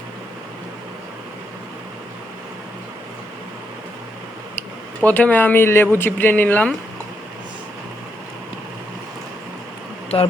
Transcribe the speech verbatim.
প্রথমে আমি লেবু চিপড়ে নিলাম, তার